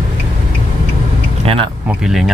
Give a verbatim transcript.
Enak mobilnya.